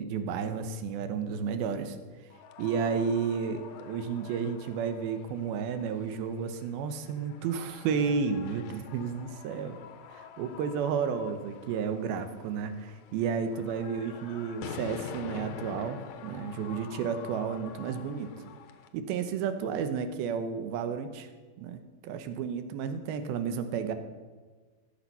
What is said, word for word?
de bairro, assim, eu era um dos melhores. E aí, hoje em dia a gente vai ver como é, né, o jogo, assim, nossa, é muito feio, meu Deus do céu. Ou coisa horrorosa, que é o gráfico, né? E aí tu vai ver hoje o C S, né, atual, né, o jogo de tiro atual é muito mais bonito. E tem esses atuais, né, que é o Valorant, né, que eu acho bonito, mas não tem aquela mesma pegada.